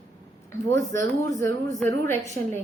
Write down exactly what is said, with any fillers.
वो ज़रूर ज़रूर ज़रूर एक्शन लें।